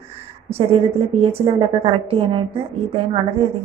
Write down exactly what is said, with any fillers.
ശരീരത്തിലെ P H ലെവലൊക്കെ correct ചെയ്യാനായിട്ട് ഈ തേൻ വളരെയധികം